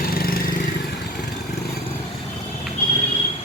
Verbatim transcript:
(no speech)